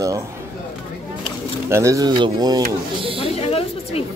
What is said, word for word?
And this is a wings. What did you, I thought it was supposed to be